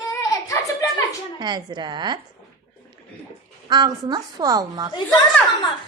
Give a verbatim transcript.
Həzrət. Ağzına su almaq. Danışmamaq.